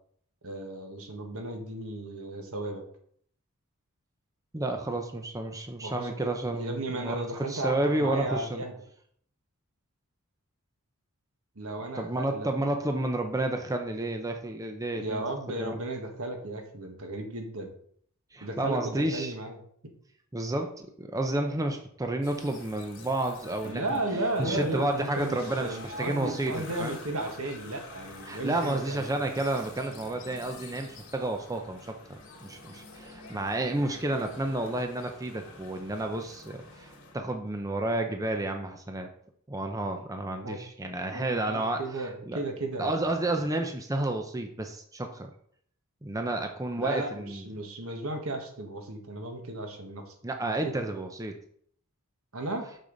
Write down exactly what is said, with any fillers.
آه، علشان ربنا يديني ثوابك. لا خلاص، مش مش مش هعمل كده عشان يا ابني، ما ما انا لو تاخدش انت ثوابي هتدخل وانا معايا اخش. فيها، لو طب انا ما انا طب ما انا اطلب من ربنا يدخلني، ليه داخل ليه ليه يا انت رب تاخدني معاك؟ ربنا يدخلك يا اخي، ده انت غريب جدا. لا ما يدخلك وتدخلني قصديش. معاه. بالظبط، قصدي ان احنا مش مضطرين نطلب من بعض او ان احنا لا لا لا نشد بعض، لا دي لا حاجة ربنا، مش لا محتاجين محدش وسيط، انت محدش فاهم. يعمل كده عشاني، لا انا مش جاي لا ما قصديش عشان كده. كده، انا بتكلم في موضوع تاني، قصدي ان هي مش محتاجة وساطة، مش اكتر. مش مش مع ايه المشكلة؟ انا اتمنى والله ان انا في ايدك، وان انا بص تاخد من ورايا جبال يا عم حسنات وانهار، انا ما عنديش يعني هذا ما انا. كده كده لا لا، كده. قصدي قصدي قصدي ان هي مش مستاهله وسيط، بس مش اكتر. ان انا اكون لا واقف لا، مش ان. مش مش بعمل كده عشان تبقى بسيط، انا بعمل كده عشان نفسك. لا انت اللي تبقى وسيط. انا